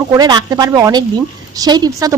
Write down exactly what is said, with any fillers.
করে রাখতে পারবে অনেক দিন, সেই টিপসটা